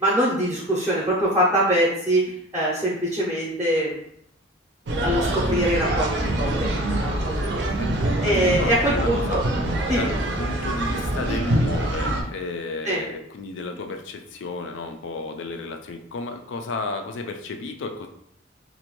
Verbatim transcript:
Ma non di discussione, proprio fatta a pezzi, ehm, semplicemente dallo scoprire i rapporti di coppia. E e a quel punto dimmi. Questa del Sì. ehm, quindi della tua percezione, no, un po' delle relazioni, com cosa cosa hai percepito e co